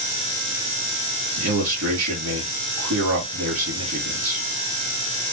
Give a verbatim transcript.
The illustration may clear up their significance.